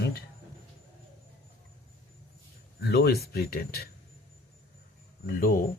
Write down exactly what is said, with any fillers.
low spirited low